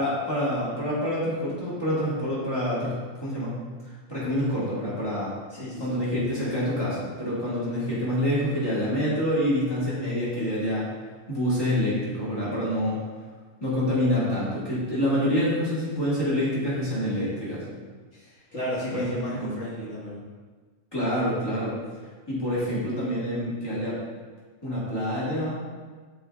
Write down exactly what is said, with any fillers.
Para para para corto, para para ¿cómo se llama? Para caminos cortos, para, para Sí, sí, cuando sí. tenés que irte cerca de tu casa, pero cuando tenés que irte más lejos, que ya haya metro y distancias medias, que ya haya buses eléctricos, ¿verdad? Para no, no contaminar tanto. Que la mayoría de las cosas sí pueden ser eléctricas, que sean eléctricas. Claro, así para ser más eco-friendly también. Claro, claro. Y por ejemplo también em, que haya una playa